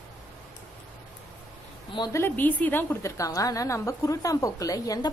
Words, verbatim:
முதல்ல பிசி தான் கொடுத்திருக்காங்க. ஆனா நம்ம குருட்டாம்போக்குல எந்த